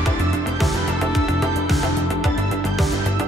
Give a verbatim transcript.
(no speech)